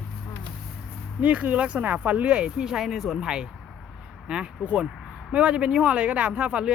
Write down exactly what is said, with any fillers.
นี่คือลักษณะฟันเลื่อยที่ใช้ในสวนไผ่นะทุกคนไม่ว่าจะเป็นยี่ห้ออะไรก็ตามถ้าฟันเลื่อย